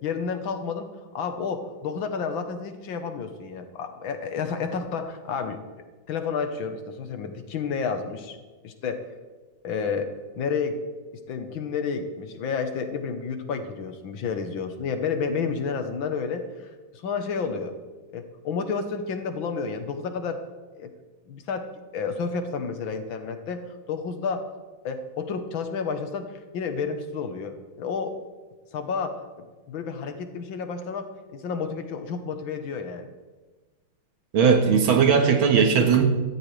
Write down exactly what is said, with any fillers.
Yerinden kalkmadın. Abi o dokuza kadar zaten sen hiçbir şey yapamıyorsun ya. Yatakta abi telefonu açıyorsun, işte sosyal medyada kim ne yazmış, işte e, nereye işte kim nereye gitmiş veya işte ne bileyim YouTube'a giriyorsun, bir şeyler izliyorsun. Ya benim, benim için en azından öyle. Sonra şey oluyor. E, o motivasyonu kendinde bulamıyorsun yani. dokuza kadar e, bir saat e, surf yapsam mesela internette, dokuzda e, oturup çalışmaya başlasan yine verimsiz oluyor. Yani o sabah böyle bir hareketli bir şeyle başlamak insana motive çok, çok motive ediyor yani. Evet, insanı gerçekten yaşadığın